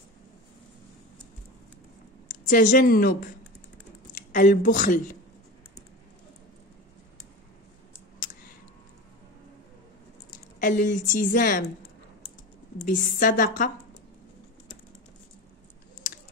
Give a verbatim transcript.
تجنب البخل، الالتزام بالصدقة،